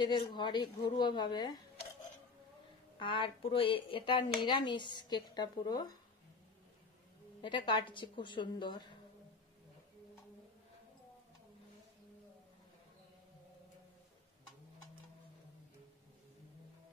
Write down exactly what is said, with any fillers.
এদের ঘরে ঘরোয়া ভাবে। আর পুরো এটা নিরামিষ কেকটা, পুরো এটা কাটছি খুব সুন্দর।